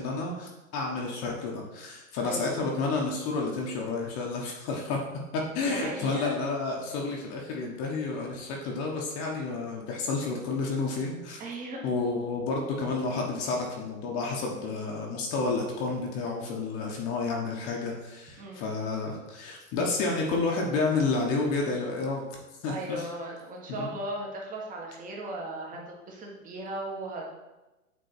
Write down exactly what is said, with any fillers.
إن أنا أعمل الشكل ده، فأنا ساعتها باتمنى إن الصورة اللي تمشي ورايا إن شاء الله مش ورايا. أتمنى إن أنا شغلي في الآخر ينتهي ويبقى بالشكل ده، بس يعني ما بيحصلش غير كل فين وفين. أيوه. وبرضه كمان لو حد بيساعدك في الموضوع ده حسب آه، مستوى الإتقان بتاعه في ال- في إن هو يعمل حاجة. ف إمم. بس يعني كل واحد بيعمل اللي عليه وبيدعي يا رب. أيوه، وإن شاء الله هتخلص على خير وهتتبسط بيها وهت